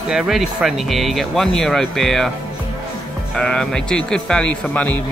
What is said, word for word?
They're really friendly here. You get one euro beer. Um, they do good value for money